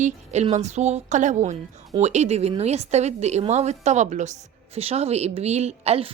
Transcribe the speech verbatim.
المنصور قلاوون، وقدر إنه يسترد إمارة طرابلس في شهر إبريل ألف